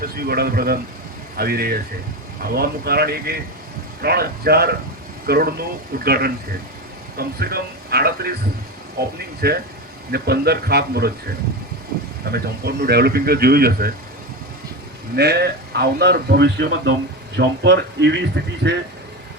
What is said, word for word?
યશસ્વી વડાપ્રધાન આવી રહ્યા છે. આવવાનું કારણ એ કે ત્રણ હજાર કરોડનું ઉદ્ઘાટન છે, કમસે કમ આડત્રીસ ઓપનિંગ છે ને પંદર ખાતમુહૂર્ત છે. તમે જમ્પરનું ડેવલપિંગ તો જોયું જ હશે ને આવનાર ભવિષ્યમાં જમ્પર એવી સ્થિતિ છે